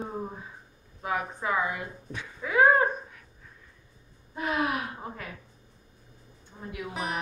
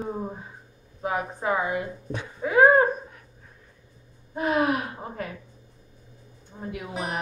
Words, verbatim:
Ooh, fuck, sorry. Okay. I'm gonna do one.